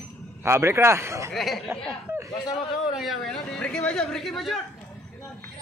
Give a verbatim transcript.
Ah, break lah. Basta mo ka, orang yawe na. Break aja, break aja.